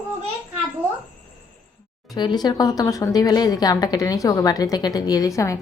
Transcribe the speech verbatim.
ইলিশের কথা তোমরা শুনতেই পেলে। এদিকে আমটা কেটে নিয়েছি, ওকে বাটিতে কেটে দিয়ে দিয়েছি। আমি